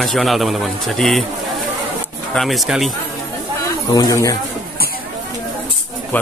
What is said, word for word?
nasional teman-teman. Jadi ramai sekali pengunjungnya.